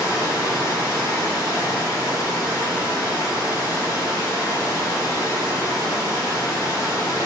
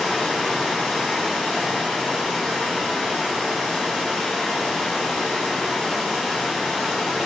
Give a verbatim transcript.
(no speech)